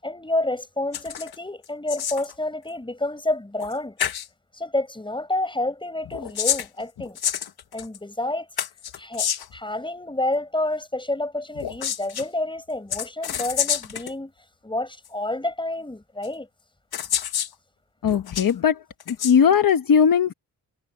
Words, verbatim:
and your responsibility and your personality becomes a brand. So that's not a healthy way to live, I think. And besides, ha- having wealth or special opportunities doesn't erase the emotional burden of being watched all the time, right? Okay, but you are assuming